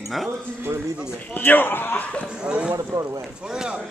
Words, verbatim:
No? Yo! I don't want to throw it away.